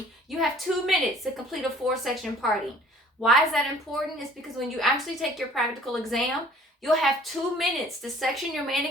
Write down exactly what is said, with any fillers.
you have two minutes to complete a four-section parting. Why is that important? It's because when you actually take your practical exam, you'll have two minutes to section your mannequin